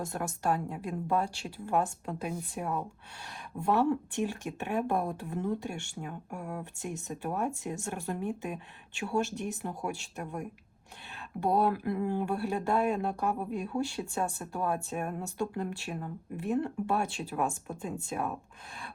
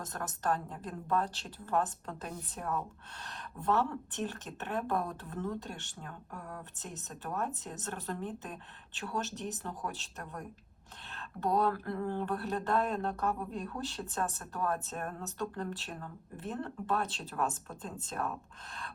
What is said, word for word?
зростання, він бачить в вас потенціал. Вам тільки треба от внутрішньо в цій ситуації зрозуміти, чого ж дійсно хочете ви. Бо виглядає на кавовій гущі ця ситуація наступним чином. Він бачить у вас потенціал.